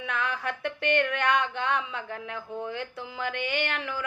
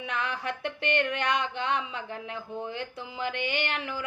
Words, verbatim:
नाहत पे रागा मगन होए तुमरे अनुराग।